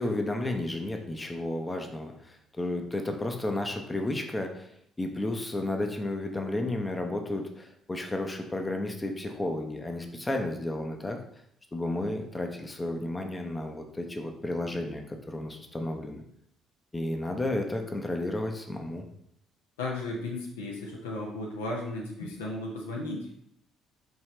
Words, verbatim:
Уведомлений же нет ничего важного. То это просто наша привычка, и плюс над этими уведомлениями работают очень хорошие программисты и психологи. Они специально сделаны так, чтобы мы тратили свое внимание на вот эти вот приложения, которые у нас установлены. И надо это контролировать самому. Также, в принципе, если что-то будет важно, тебе всегда могут позвонить.